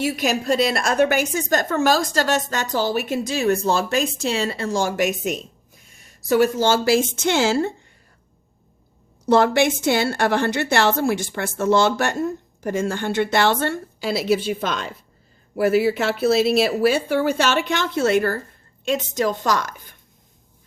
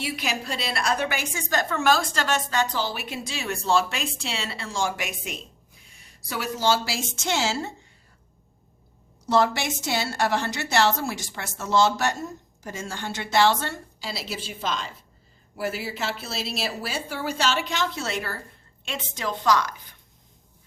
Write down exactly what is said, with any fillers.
You can put in other bases, but for most of us, that's all we can do is log base ten and log base e. So with log base ten, log base ten of one hundred thousand, we just press the log button, put in the one hundred thousand, and it gives you five. Whether you're calculating it with or without a calculator, it's still five.